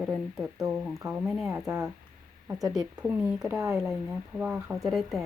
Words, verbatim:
เจริญเติบโตของเขาไม่แน่อาจจะอาจจะเด็ดพรุ่งนี้ก็ได้อะไรเงี้ยเพราะว่าเขาจะได้แตก